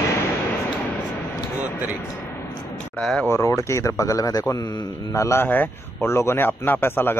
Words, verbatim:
और रोड के इधर बगल में देखो नाला है और लोगों ने अपना पैसा लगा